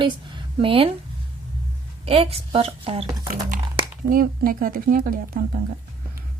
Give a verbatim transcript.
min X per R gitu. Ini negatifnya kelihatan apa enggak?